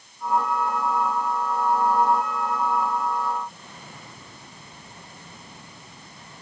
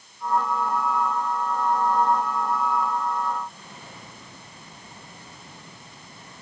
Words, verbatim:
(no speech)